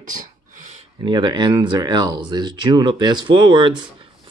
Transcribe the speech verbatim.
And the other N's are L's. There's June. Oh, there's four words.